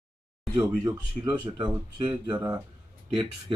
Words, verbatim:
যে অভিযোগ ছিল সেটা হচ্ছে যারা টেট ফেল